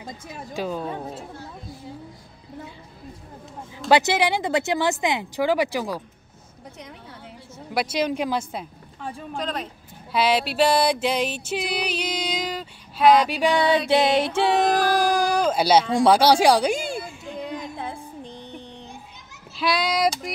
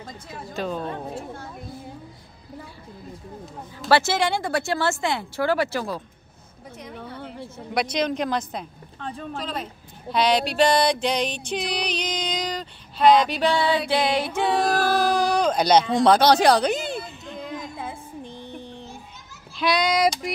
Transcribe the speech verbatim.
तो बच्चे रहने तो बच्चे मस्त हैं, छोड़ो बच्चों को, बच्चे उनके मस्त हैं। चलो भाई। Happy birthday to you, happy birthday to. अल्लाह हुमा कहाँ से आ गई? हैप्पी